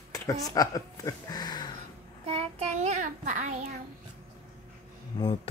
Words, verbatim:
Terus satu. Rasanya apa ayam? Mutu.